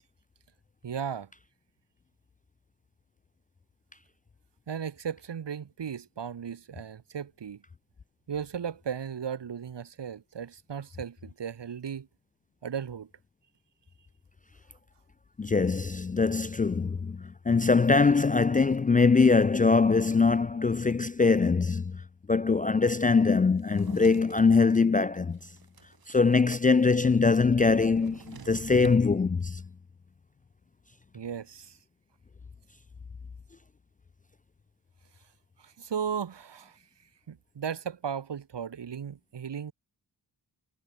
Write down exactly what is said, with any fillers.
Yeah, and exception bring peace, boundaries, and safety. We also love parents without losing ourselves. That's not selfish. They're healthy adulthood. Yes, that's true. And sometimes I think maybe our job is not to fix parents, but to understand them and break unhealthy patterns. So next generation doesn't carry the same wounds. Yes. So that's a powerful thought. Healing, healing